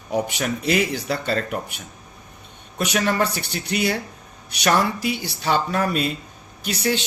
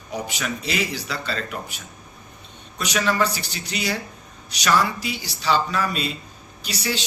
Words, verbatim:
Option A is the correct option. Question number sixty three है, शांति स्थापना में किसे